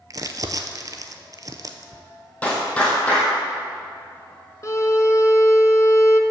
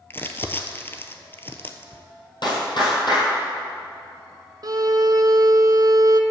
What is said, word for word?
(no speech)